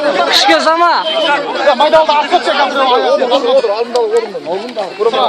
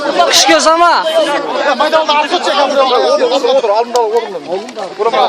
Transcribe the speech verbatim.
Kış göz ama.